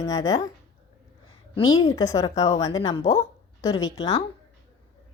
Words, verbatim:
அதை மீதி இருக்க சுரக்காவை வந்து நம்ம துருவிக்கலாம்.